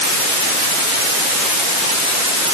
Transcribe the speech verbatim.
(no speech)